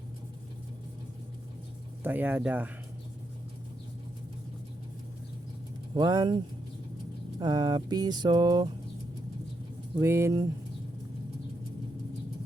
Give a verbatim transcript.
Tayada. One uh, piso win